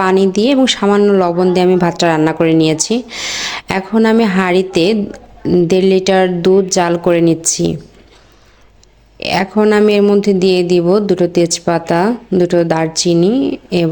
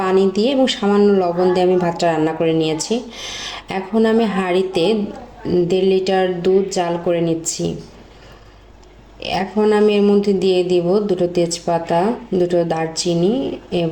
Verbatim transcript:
পানি দিয়ে এবং সামান্য লবণ দিয়ে আমি ভাতটা রান্না করে নিয়েছি। এখন আমি হাঁড়িতে দেড় লিটার দুধ জাল করে নিচ্ছি। এখন আমি এর মধ্যে দিয়ে দিব দুটো তেজপাতা, দুটো দারচিনি এবং